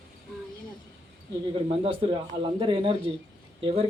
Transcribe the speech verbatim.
నీకు ఇక్కడ మంది వస్తారు వాళ్ళందరూ ఎనర్జీ ఎవరికి